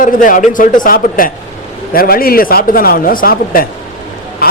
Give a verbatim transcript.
இருக்குது அப்படின்னு சொல்லிட்டு சாப்பிட்டேன். வேற வழி இல்லை, சாப்பிட்டு தான் நான் சாப்பிட்டேன்.